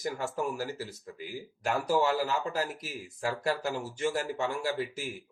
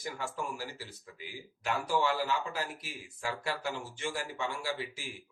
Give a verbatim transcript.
హస్తం ఉందని తెలుస్తుంది. దాంతో వాళ్ళని ఆపటానికి సర్కార్ తన ఉద్యోగాన్ని పణంగా పెట్టి